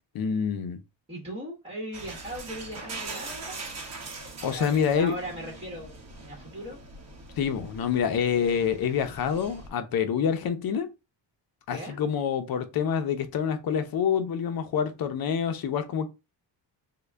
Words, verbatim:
Mm. ¿Y tú? ¿Has viajado? ¿Quieres viajar a algún lado? O sea, Ahora, mira, he, ahora me refiero a futuro. sí, bo, no, mira, eh, he viajado a Perú y Argentina, así ¿Ya? como por temas de que estaba en una escuela de fútbol, íbamos a jugar torneos, igual como